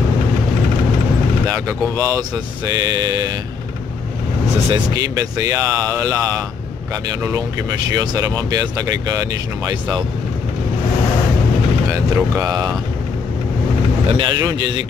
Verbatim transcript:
Dacă cumva o să se, să se schimbe, să ia ăla camionul unchiul meu și eu să rămân pe ăsta, cred că nici nu mai stau. Pentru că îmi ajunge, zic,